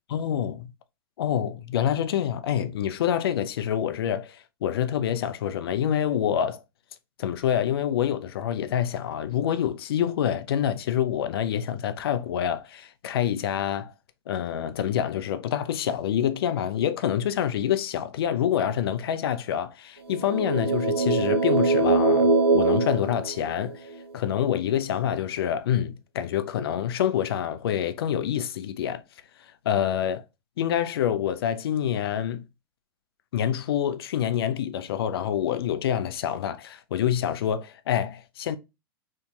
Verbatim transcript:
哦哦，原来是这样。哎，你说到这个，其实我是我是特别想说什么，因为我怎么说呀？因为我有的时候也在想啊，如果有机会，真的，其实我呢也想在泰国呀开一家，嗯、怎么讲，就是不大不小的一个店吧，也可能就像是一个小店。如果要是能开下去啊，一方面呢，就是其实并不指望我能赚多少钱。可能我一个想法就是，嗯，感觉可能生活上会更有意思一点。呃，应该是我在今年年初、去年年底的时候，然后我有这样的想法，我就想说，哎，现